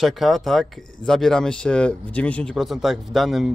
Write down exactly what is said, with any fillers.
czeka, tak? Zabieramy się w dziewięćdziesięciu procentach w danym